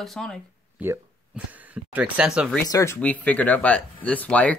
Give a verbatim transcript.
Sonic. Yep. After extensive research, we figured out that this wire